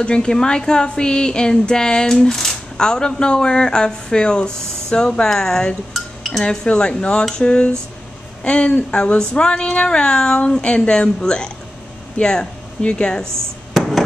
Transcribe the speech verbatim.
Drinking my coffee, and then out of nowhere I feel so bad and I feel like nauseous, and I was running around and then bleh. Yeah, you guess.